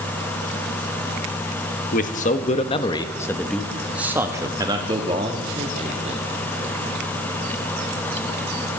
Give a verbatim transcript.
With so good a memory, said the Duke, such cannot go wrong so cheaply.